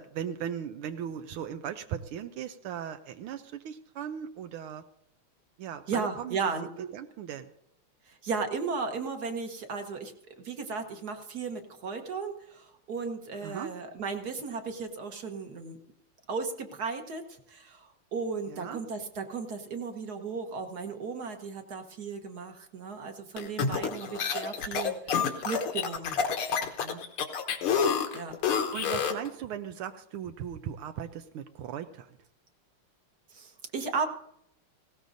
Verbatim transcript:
Wenn wenn wenn du so im Wald spazieren gehst, da erinnerst du dich dran oder ja, wann Ja, kommen diese ja. Gedanken denn? Ja, immer immer wenn ich also, ich wie gesagt, ich mache viel mit Kräutern und, Aha. äh, mein Wissen habe ich jetzt auch schon, hm, ausgebreitet und da Ja. kommt das da kommt das immer wieder hoch. Auch meine Oma, die hat da viel gemacht, ne? Also, von den beiden habe ich sehr viel mitgenommen. Ja. Ja. Und was meinst du, wenn du sagst, du du du arbeitest mit Kräutern? Ich ar